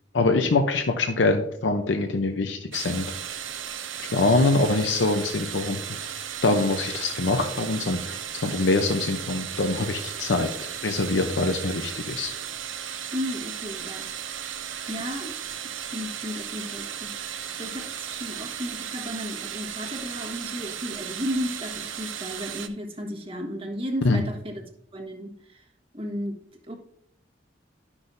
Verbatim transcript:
Aber ich mag, ich mag schon gerne vor allem Dinge, die mir wichtig sind, planen, aber nicht so im Sinne von, darum muss ich das gemacht haben, sondern, sondern mehr so im Sinne von, darum habe ich die Zeit reserviert, weil es mir wichtig ist. Hm, okay, ja. Ja, ich finde das nicht richtig. Ich habe es schon oft gemacht. Ich habe bei meinem Vater, der war irgendwie so, okay, also jeden Dienstag ist Fußball seit ungefähr zwanzig Jahren und dann jeden Freitag Hm. fährt er zu Freundinnen. Und ob